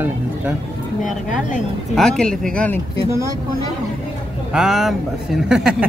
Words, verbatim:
Está. Me regalen. Si ah, no, que les regalen. Si no, no hay conejo. Ah, si no.